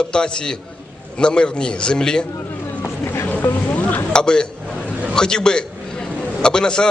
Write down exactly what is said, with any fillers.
адаптації на мирній землі, аби хотів би, аби населення